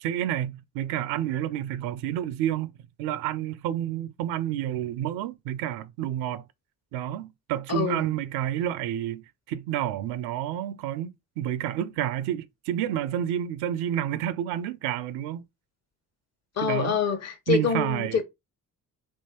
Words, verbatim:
trễ này, với cả ăn uống là mình phải có chế độ riêng, là ăn không không ăn nhiều mỡ với cả đồ ngọt đó, tập trung Ừ. ăn mấy cái loại thịt đỏ mà nó có, với cả ức gà. Chị chị biết mà, dân gym dân gym nào người ta cũng ăn ức gà mà đúng không, thì Ờ, đó ờ, chị mình cũng chị phải